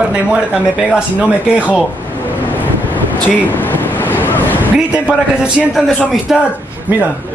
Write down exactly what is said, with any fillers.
carne muerta, me pega si no me quejo. Sí. Griten para que se sientan de su amistad. Mira.